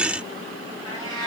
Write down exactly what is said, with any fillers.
(no speech)